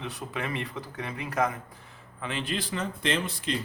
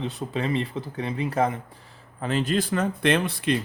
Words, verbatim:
do Supremo I F C A, eu tô querendo brincar, né? Além disso, né, temos que